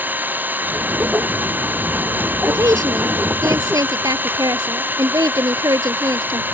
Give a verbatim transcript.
Occasionally, hands slanted back with parasol, and waved an encouraging hand toward